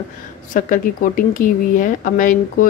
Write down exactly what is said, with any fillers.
शक्कर की कोटिंग की हुई है। अब मैं इनको